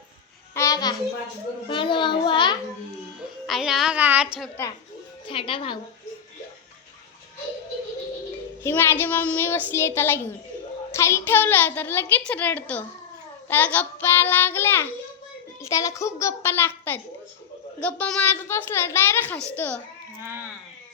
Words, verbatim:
माझा भाऊ हा आणि हा छोटा छोटा भाऊ. ही माझी मम्मी बसली आहे त्याला घेऊन. खाली ठेवलं तर लगेच रडतो. त्याला गप्पा लागल्या, त्याला खूप गप्पा लागतात. गप्पा मारत असला डायरेक्ट हसतो.